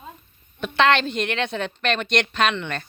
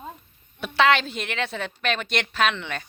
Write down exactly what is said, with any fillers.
ตายไปเฉยได้แสดงแปลงมาเจ็ดพันเลย